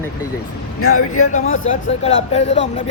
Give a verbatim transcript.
નીકળી જઈશું ને આવી રીતે તમારે સત સરકાર આપતા રહેશે તો અમને